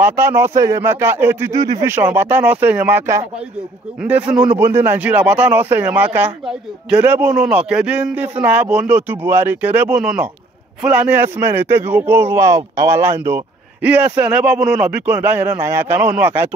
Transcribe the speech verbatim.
bata n'ọsọ enyemaka eighty-two division gbata n'ọsọ enyemaka ndị si na unu bụ ndị Naijiria gbata n'ọsọ enyemaka kedu ebe unu nọ kedu ndị si na ha bụ ndị otu Buhari kedu ebe unu nọ Fulani herdsmen etegigokwa over our land o E S N ebe ọ bụ unu nọ biko bịa nyere na anyị aka na unu aka